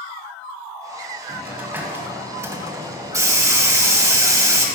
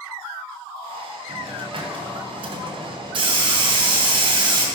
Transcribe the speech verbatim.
(no speech)